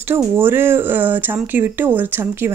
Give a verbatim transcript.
ஒரு சம்கி விட்டு ஒரு சம்கி